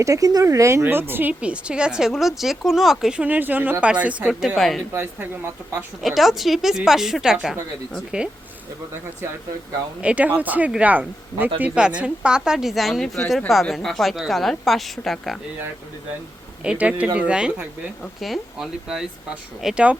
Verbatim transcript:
এটা কিন্তু rainbow three piece, ঠিক আছে? এগুলো যে কোনো অকেশনের জন্য পারচেজ করতে পারেন। প্রাইস থাকবে মাত্র পাঁচশো টাকা। এটাও থ্রি পিস পাঁচশো টাকা। ওকে, এবার দেখাচ্ছি আরেকটা গাউন। এটা হচ্ছে গ্রাউন্ড, দেখতেই পাচ্ছেন পাতা ডিজাইনের ভিতরে পাবেন, হোয়াইট কালার, পাঁচশো টাকা। এই আরেকটা ডিজাইন, এটা একটা ডিজাইন থাকবে। ওকে, অনলি প্রাইস পাঁচশো। এটাও